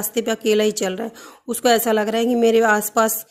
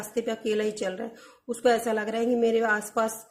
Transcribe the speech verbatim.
रास्ते पे अकेला ही चल रहा है। उसको ऐसा लग रहा है कि मेरे आसपास